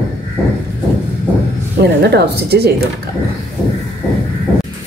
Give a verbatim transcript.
ഇങ്ങനെ ഒന്ന് top stitch ചെയ്ത് കൊടുക്കാം.